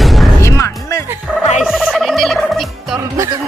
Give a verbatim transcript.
ഈ മണ്ണ് ലിപ്സ്റ്റിക് തുറന്നതും